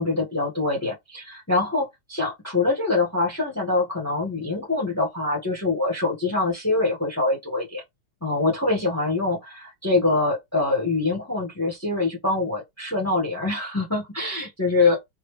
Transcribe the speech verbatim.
制的比较多一点。然后像除了这个的话，剩下的可能语音控制的话，就是我手机上的 Siri 会稍微多一点。嗯，我特别喜欢用这个呃语音控制 Siri 去帮我设闹铃儿，就是